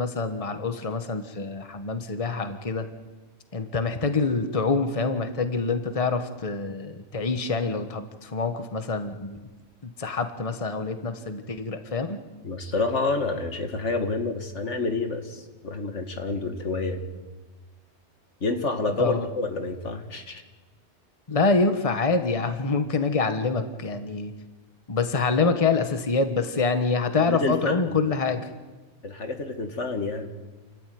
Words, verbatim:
مثلا مع الأسرة مثلا في حمام سباحة أو كده، أنت محتاج ال- تعوم فاهم، ومحتاج اللي أنت تعرف ت- تعيش يعني لو اتحطيت في موقف مثلا اتسحبت مثلا أو لقيت نفسك بتغرق فاهم. ما الصراحة أنا أنا شايفها حاجة مهمة، بس هنعمل إيه؟ بس الواحد ما كانش عنده الهواية دي. ينفع على كبر بقى اه، ولا ما ينفعش؟ لا ينفع عادي يا عم ممكن أجي أعلمك يعني، بس هعلمك يعني الأساسيات بس، يعني هتعرف اه تعوم بتنفعني، كل حاجة. الحاجات اللي تنفعني يعني.